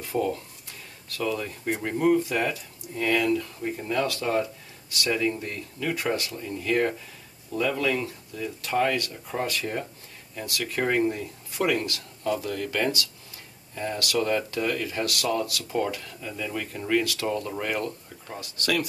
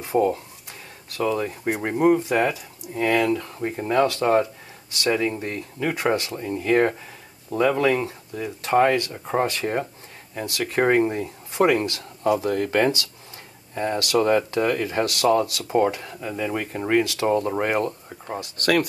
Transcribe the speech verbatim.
before. So the, we remove that, and we can now start setting the new trestle in here, leveling the ties across here and securing the footings of the bents uh, so that uh, it has solid support, and then we can reinstall the rail across. Same thing.